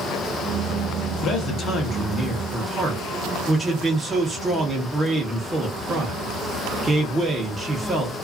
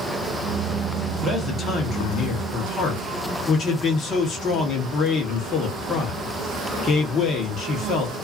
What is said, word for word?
But as the time drew near, her heart, which had been so strong and brave and full of pride, gave way, and she felt